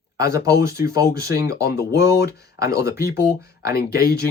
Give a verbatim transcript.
as opposed to focusing on the world and other people and engaging